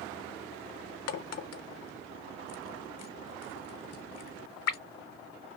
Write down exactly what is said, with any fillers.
(no speech)